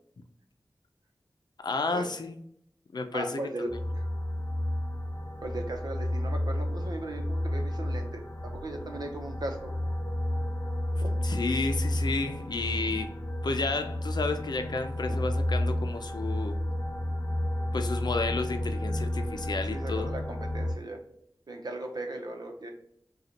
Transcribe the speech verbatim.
Ah, Pues, sí, me ah, parece que pues también. el, pues el casco del destino, no me acuerdo, pues a mí me como que me he visto un lente. Tampoco ya también hay como un casco. Sí, sí, sí. Y pues ya tú sabes que ya cada empresa va sacando como su, pues sus modelos de inteligencia artificial Sí, y esa es como la todo. competencia ya. Ven que algo pega y luego, luego quiere.